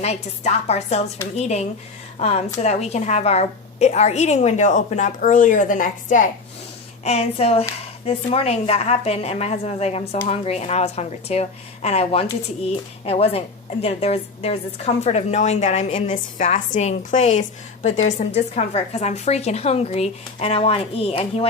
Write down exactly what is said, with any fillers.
night to stop ourselves from eating, um, so that we can have our our eating window open up earlier the next day. And so this morning that happened, and my husband was like, I'm so hungry, and I was hungry too, and I wanted to eat. And it wasn't, there was there was this comfort of knowing that I'm in this fasting place, but there's some discomfort because I'm freaking hungry and I want to eat. And he went